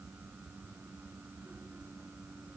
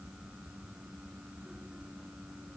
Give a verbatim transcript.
(no speech)